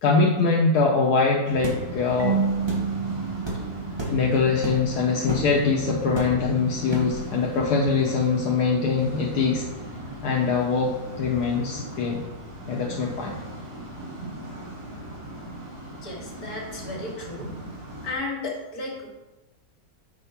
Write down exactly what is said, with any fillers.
Commitment, uh, avoid like uh, negotiations and essentialities uh, prevent uh, misuse and the professionalism so maintain ethics and uh, work remains clean. Yeah, that's my point. Yes, that's very true. And like